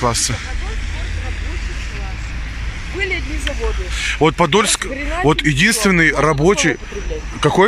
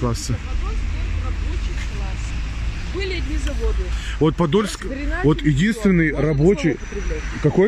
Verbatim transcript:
классы. Были одни заводы. Вот Подольск, вот единственный рабочий. Какой?